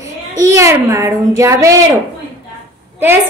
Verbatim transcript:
y armar un llavero. Después